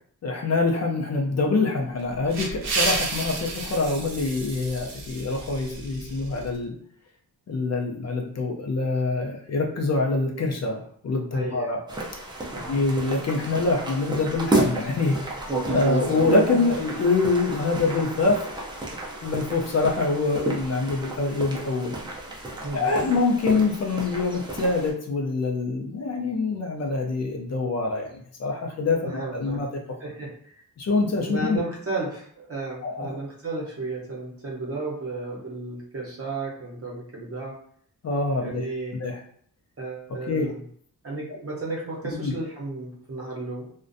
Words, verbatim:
إحنا اللحم إحنا نبداو باللحم حنا هاذيك صراحة في مناطق أخرى هُما اللي ي يروحوا يس يسميوه على ال ال ال على الضو ال يركّزوا على الكرشة ولا أيوه. الدبارة، يعني لكن إحنا لا، إحنا نبدا باللحم يعني آآ ولكن ال ال هذا بالذات الملفوف صراحة هو نعملو بقى اليوم الأول، آآ ممكن في اليوم التالت ولا ال يعني نعمل هذه الدوّارة يعني، صراحة خلافًا نعم، على نعم. المناطق الأخرى. شو أنت لا أنا شنو مختلف، آآ أنا مختلف شوية تن تنبداو ب بالكرشة، كنبداو بالكبدة، آه مليح، يعني مليح، أوكي. آآ يعني مثلًا ما كنقيسوش اللحم في النهار الأول.